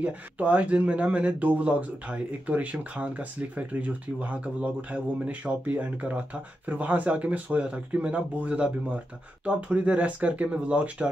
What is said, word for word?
तो आज दिन में ना मैंने दो व्लॉग्स उठाए, एक तो रेशम खान का स्लिक फैक्ट्री जो थी वहाँ का व्लॉग उठाया, वो मैंने शॉप पे एंड कर रहा था, फिर वहाँ से आके मैं सोया था क्योंकि मैं ना बहुत ज़्यादा बीमार था। तो अब थोड़ी देर रेस्ट करके मैं व्लॉग स्टार्ट